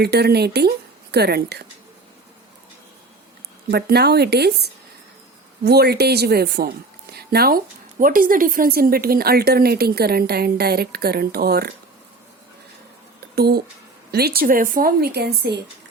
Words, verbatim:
alternating current, but now it is voltage waveform. Now what is the difference in between alternating current and direct current, or to which waveform we can say